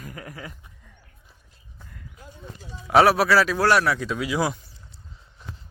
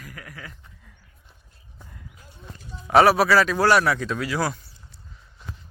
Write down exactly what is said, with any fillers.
હાલો બકડાટી બોલાવી નાખી તો બીજું હું